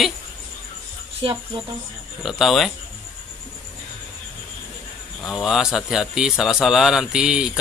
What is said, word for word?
Siap, sudah tahu. Sudah tahu ya? Awas, hati-hati, salah-salah nanti ikan